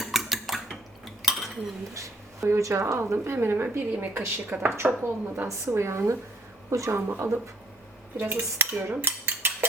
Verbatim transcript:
Tamamdır. Ocağa aldım. Hemen hemen bir yemek kaşığı kadar, çok olmadan sıvı yağını ocağıma alıp biraz ısıtıyorum.